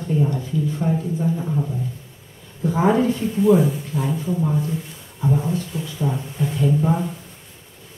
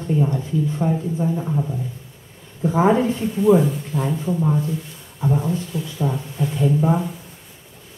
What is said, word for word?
Materialvielfalt in seine Arbeit. Gerade die Figuren, Kleinformatik, aber ausdrucksstark, erkennbar,